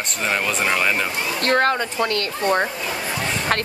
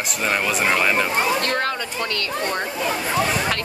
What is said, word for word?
Faster than I was in Orlando. You were out a twenty-eight four. How do you